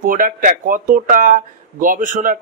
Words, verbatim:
প্রোডাক্টটা কতটা গবেষণা